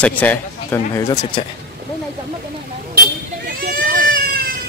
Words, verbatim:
Sạch sẽ, Tân thấy rất sạch sẽ.